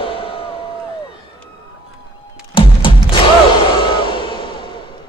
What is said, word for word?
(no speech)